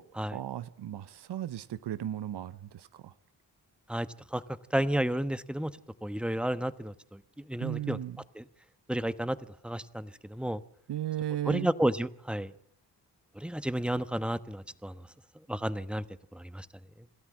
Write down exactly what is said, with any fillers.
はい。ああ、マッサージしてくれるものもあるんですか。はい、ちょっと価格帯にはよるんですけども、ちょっとこういろいろあるなっていうのをちょっと、いいうろんな機能ん。あって、どれがいいかなっていうのを探してたんですけども、えちょっとこうどれがこうえ。自分はい、どれが自分に合うのかなっていうのはちょっとあの、ささ分かんないなみたいなところありましたね。